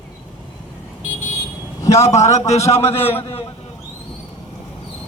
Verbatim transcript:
ह्या भारत देशामध्ये